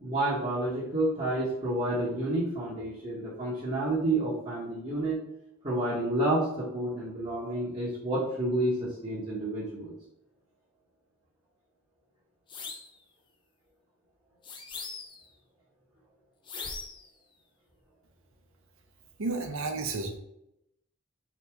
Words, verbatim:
While biological ties provide a unique foundation, the functionality of family unit, providing love, support, and belonging, is what truly sustains individuals. Your analysis